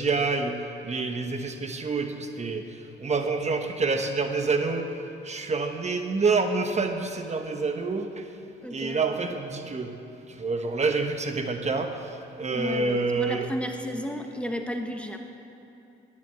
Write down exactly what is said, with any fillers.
Les, les effets spéciaux et tout, c'était... On m'a vendu un truc à la Seigneur des Anneaux. Je suis un énorme fan du Seigneur des Anneaux. Okay. Et là, en fait, on me dit que... Tu vois, genre là, j'ai vu que c'était pas le cas. Euh... Moi, la première saison, il n'y avait pas le budget.